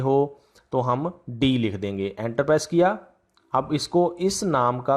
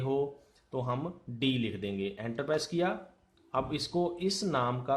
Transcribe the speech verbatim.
हो तो हम डी लिख देंगे। एंटर प्रेस किया। अब इसको इस नाम का